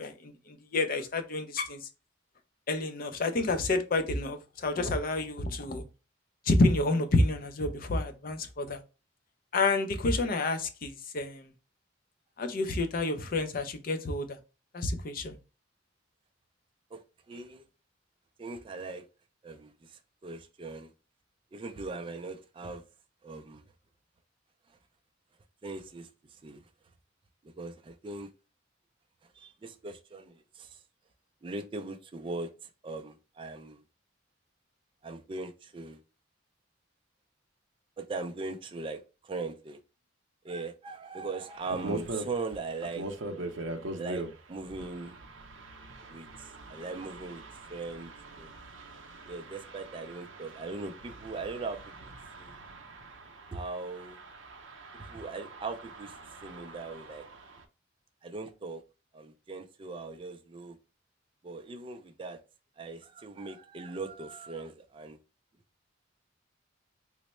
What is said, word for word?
uh, in, in the year that you start doing these things early enough. So I think I've said quite enough. So I'll just allow you to chip in your own opinion as well before I advance further. And the question I ask is, um, how do you filter your friends as you get older? That's the question. Okay, I think I like um, this question, even though I might not have um, many things to say, because I think this question is relatable to what um, I'm I'm going through, what I'm going through like currently. Yeah, because I'm Atmosphere, someone that I like atmosphere perfect. I goes like there. moving with I like moving with friends. You know. Yeah, despite I don't talk. I don't know people. I don't know how people see how people I, how people used to see me that way. Like I don't talk. I'm gentle. I'll just look. But even with that, I still make a lot of friends, and